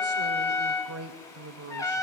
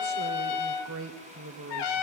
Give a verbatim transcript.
slowly with great deliberation.